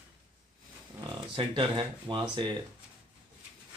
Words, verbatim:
centre है, वहाँ से